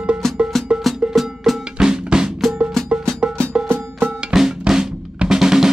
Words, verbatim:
(no speech)